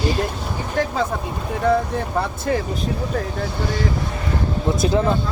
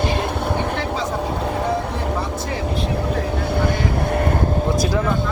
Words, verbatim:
প্রত্যেক মাছ আপনি এটা যে বাঁচছে বসি করতে বসিটা না